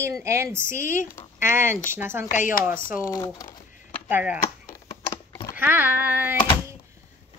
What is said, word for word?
And si Ange, nasan kayo? So, tara. Hi!